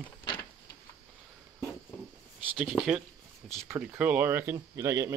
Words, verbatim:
sticky kit, which is pretty cool, I reckon. You don't get many